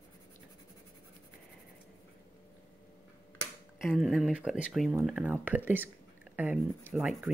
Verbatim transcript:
And then we've got this green one, and I'll put this um, light green